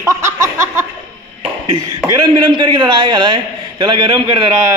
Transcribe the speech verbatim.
गरम गरम करके जरा आहे त्याला गरम कर जरा.